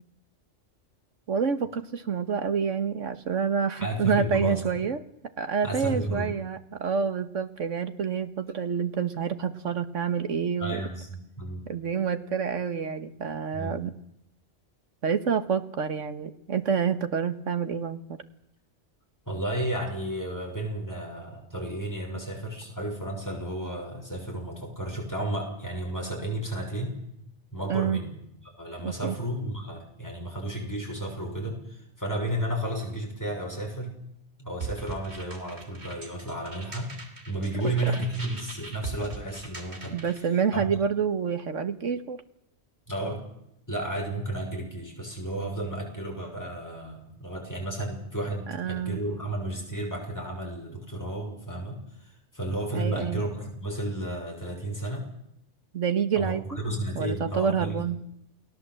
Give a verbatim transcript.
والله ما فكرتش في الموضوع قوي يعني عشان انا حاسه قاعد ان انا فاكر تايهه خلاص. شويه. انا حاسه تايهه كده برضه. شويه اه بالظبط يعني عارف اللي هي الفتره اللي انت مش عارف هتخرج تعمل ايه و... ايوه. مم. دي موتره قوي يعني ف... مم. فلسه هفكر يعني انت انت قررت تعمل ايه بعد الفرق؟ والله يعني بين آه، طريقين، يا اما اسافر صحابي في فرنسا اللي هو سافر وما تفكرش وبتاع، هم يعني هم سابقيني بسنتين، هم اكبر مني. امم. لما اوكي. سافروا ما يعني ما خدوش الجيش وسافروا وكده. فانا بين ان انا اخلص الجيش بتاعي واسافر، او اسافر واعمل زيهم على طول بقى إيه، واطلع على منحه. هم بيجيبوا لي منح كتير، بس في نفس الوقت بحس ان هو طب. بس المنحه دي برضو هيبقى عليك جيش برضو. اه لا عادي ممكن اجل الجيش، بس اللي هو افضل مأجله بقى لغايه يعني مثلا في واحد آه. اجله عمل ماجستير بعد كده عمل دكتوراه فاهمه. فاللي هو فضل اي اي. مأجله لغاية ما وصل آه، ثلاثين سنة سنه. ده ليجل او هو عادي فاضله ولا سنتين اه تعتبر تقريبا. هربان؟